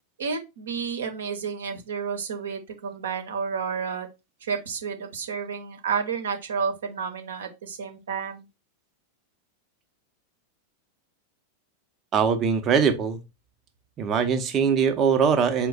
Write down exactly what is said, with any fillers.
It'd be amazing if there was a way to combine aurora trips with observing other natural phenomena at the same time. That would be incredible. Imagine seeing the aurora and